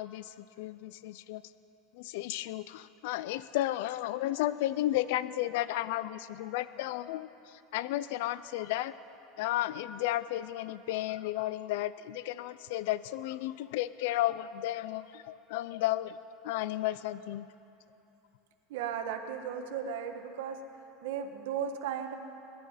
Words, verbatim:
this issue, this issue, this issue. Uh, if the uh, women are facing, they can say that I have this issue, but the animals cannot say that. Uh, if they are facing any pain regarding that, they cannot say that. So we need to take care of them, um, the animals, I think. Yeah, that is also right because they those kind